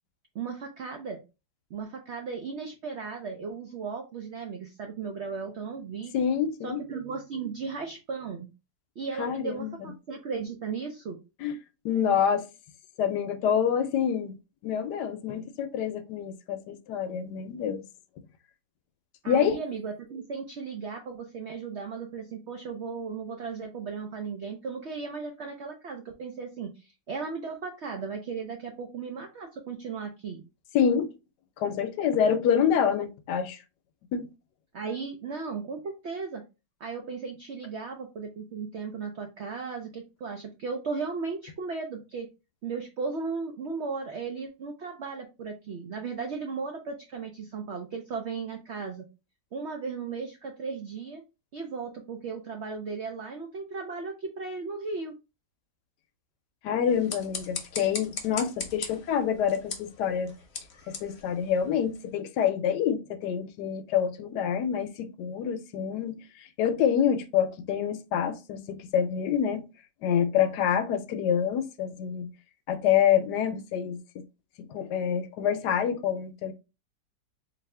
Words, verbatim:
Uma facada, uma facada inesperada. Eu uso óculos, né, amiga? Você sabe que o meu grau é alto, eu não vi. Sim, Só que sim. pegou assim, de raspão. E ela me deu uma Caramba. facada. Você acredita nisso? Nossa, amiga, eu tô assim, meu Deus, muito surpresa com isso, com essa história, meu Deus. E Aí, aí? amigo, eu até pensei em te ligar pra você me ajudar, mas eu falei assim, poxa, eu vou, não vou trazer problema pra ninguém, porque eu não queria mais já ficar naquela casa, que eu pensei assim, ela me deu facada, vai querer daqui a pouco me matar se eu continuar aqui. Sim, com certeza, era o plano dela, né? Acho. Aí, não, com certeza. Aí eu pensei em te ligar pra poder passar um tempo na tua casa, o que que tu acha? Porque eu tô realmente com medo, porque meu esposo não, não mora, ele não trabalha por aqui. Na verdade, ele mora praticamente em São Paulo, que ele só vem a casa uma vez no mês, fica três dias e volta, porque o trabalho dele é lá e não tem trabalho aqui pra ele no Rio. Caramba, amiga, fiquei, nossa, fiquei chocada agora com essa história. Essa história, realmente, você tem que sair daí, você tem que ir para outro lugar, mais seguro, assim. Eu tenho, tipo, aqui tem um espaço, se você quiser vir, né, é, para cá com as crianças e até, né, vocês se, se con- é, conversarem com o teu